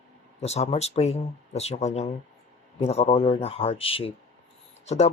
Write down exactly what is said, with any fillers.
plus hammer spring, plus yung kanyang pinaka-roller na heart shape. Sa